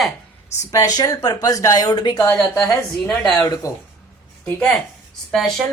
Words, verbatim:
Special purpose diode भी कहा जाता है जीनर डायोड को, ठीक है। स्पेशल